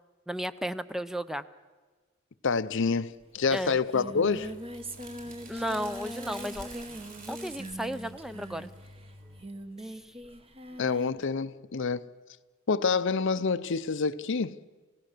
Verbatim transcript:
na minha perna pra eu jogar. Tadinha. Já é. Saiu pra hoje? Não, hoje não, mas ontem. Ontem saiu, já não lembro agora. É, ontem, né? É. Pô, tava vendo umas notícias aqui.